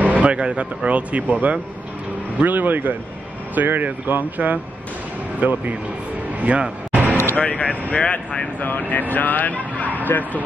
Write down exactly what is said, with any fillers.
Alright guys, I got the Earl Tea Boba. Really, really good. So here it is, Gongcha, Philippines. Yum. Alright you guys, we're at Time Zone and John just